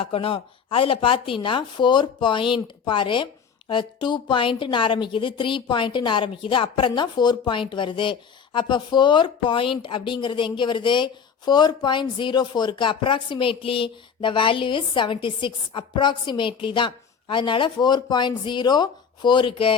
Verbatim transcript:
பார்க்கணும். அதில் பார்த்தீங்கன்னா ஃபோர் பாயிண்ட் பாரு, டூ பாயிண்ட்னு ஆரம்பிக்குது, த்ரீ பாயிண்ட்னு ஆரம்பிக்குது, அப்புறம் தான் ஃபோர் பாயிண்ட் வருது. அப்போ ஃபோர் பாயிண்ட் அப்படிங்கிறது எங்கே வருது? ஃபோர் பாயிண்ட் ஜீரோ ஃபோருக்கு approximately the value is seventy six, approximately தான். அதனால ஃபோர் பாயிண்ட் ஜீரோ ஃபோருக்கு